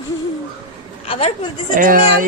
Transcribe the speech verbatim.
আবার খুলতেছে তুমি